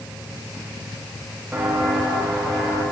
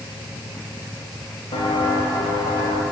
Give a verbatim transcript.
(no speech)